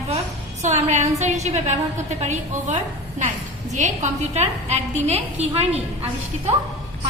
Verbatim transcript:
So আমরা answer হিসেবে ব্যবহার করতে পারি ওভার নাইট, যে কম্পিউটার একদিনে কি হয়নি, আবিষ্কৃত হয়।